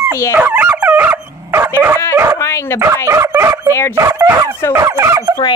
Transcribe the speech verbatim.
asphyxiate. They're not trying to bite. They're just absolutely afraid.